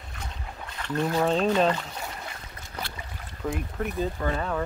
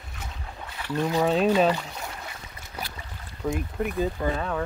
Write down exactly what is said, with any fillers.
Numero uno. Pretty, pretty good for an hour.